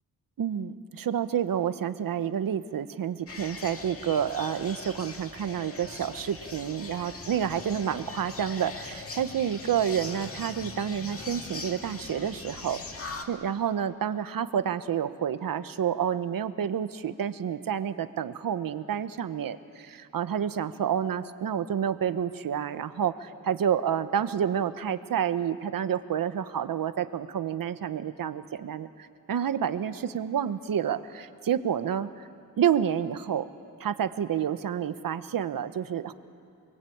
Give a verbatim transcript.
嗯，说到这个，我想起来一个例子。前几天在这个呃 Instagram 上看到一个小视频，然后那个还真的蛮夸张的。他是一个人呢，他就是当年他申请这个大学的时候，是然后呢，当时哈佛大学有回他说，哦，你没有被录取，但是你在那个等候名单上面。啊、他就想说，哦，那那我就没有被录取啊。然后他就呃，当时就没有太在意，他当时就回了说，好的，我在等候名单上面，就这样子简单的。然后他就把这件事情忘记了。结果呢六年以后，他在自己的邮箱里发现了，就是